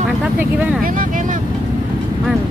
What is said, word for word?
Mantapnya gimana? Enak, enak. Mantap.